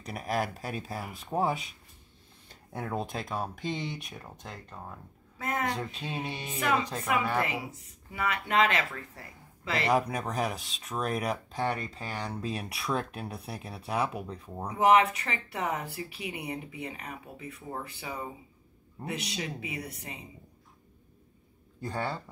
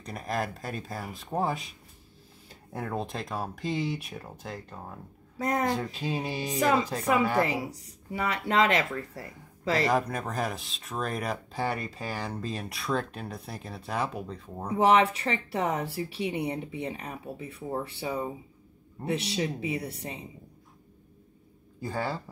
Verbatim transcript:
going to add Petty Pound Squash, and it'll take on peach, it'll take on eh, zucchini, some, it'll take some on things. Apple. Not, not everything. But, but I've never had a straight-up patty pan being tricked into thinking it's apple before. Well, I've tricked uh, zucchini into being apple before, so this Ooh. should be the same. You have?